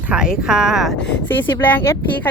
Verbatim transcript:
ไถค่ะสี่สิบแรง เอส พี